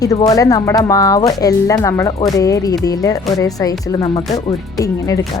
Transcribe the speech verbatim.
ഇതുപോലെ നമ്മുടെ മാവ് എല്ലാം നമ്മൾ ഒരേ രീതിയിൽ ഒരേ സൈസിൽ നമുക്ക് ഉരുട്ടി ഇങ്ങനെ എടുക്കാം